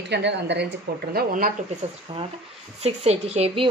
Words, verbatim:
Eight hundred அந்த ரேஞ்சுக்கு போட்டிருந்தோம். ஒன் ஆர் டூ பீசஸ் இருக்கனால சிக்ஸ் எயிட்டி ஹெவி